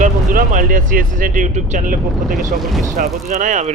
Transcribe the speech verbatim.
বন্ধুরা মাল্টিয়া CSC centre YouTube চ্যানেলের পক্ষ থেকে সকলকে স্বাগত জানাই। আমি